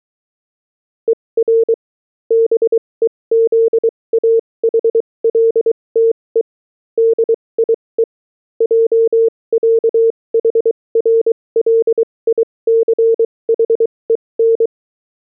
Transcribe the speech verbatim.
(no speech)